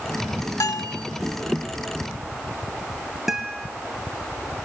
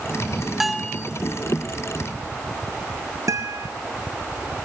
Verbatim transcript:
(no speech)